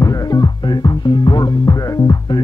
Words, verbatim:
that bitch, work that bitch.